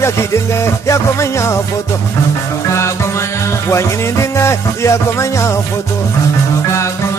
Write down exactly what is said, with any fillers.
Yakidinga ya komanya foto Wanyini dinga ya komanya foto